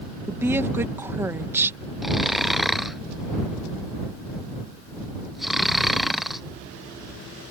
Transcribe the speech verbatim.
but be of good courage.